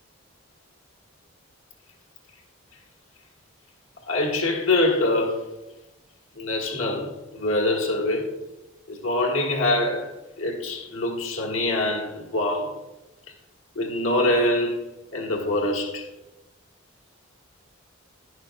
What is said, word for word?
I checked that uh, National Weather Survey. This morning had it looked sunny and warm with no rain in the forest.